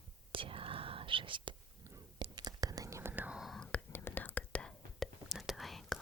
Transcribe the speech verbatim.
тяжесть, как она немного, немного давит на твои глаза.